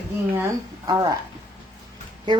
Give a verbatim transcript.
Again. All right. Here